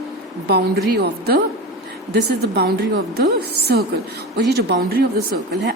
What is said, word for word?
boundary of the this is the boundary of the circle, और ये जो boundary of the circle है